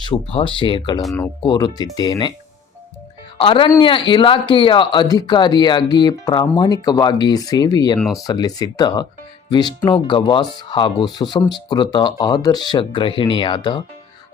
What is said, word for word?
ಶುಭಾಶಯಗಳನ್ನು ಕೋರುತ್ತಿದ್ದೇನೆ. ಅರಣ್ಯ ಇಲಾಖೆಯ ಅಧಿಕಾರಿಯಾಗಿ ಪ್ರಾಮಾಣಿಕವಾಗಿ ಸೇವೆಯನ್ನು ಸಲ್ಲಿಸಿದ್ದ ವಿಷ್ಣು ಗವಾಸ್ ಹಾಗೂ ಸುಸಂಸ್ಕೃತ ಆದರ್ಶ ಗೃಹಿಣಿಯಾದ